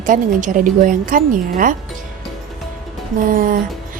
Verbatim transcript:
kan dengan cara digoyangkannya. Nah,